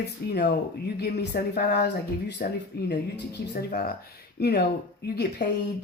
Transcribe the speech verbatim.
you know, you give me seventy-five dollars, I give you seventy, you know, you keep seventy-five dollars, you know, you get paid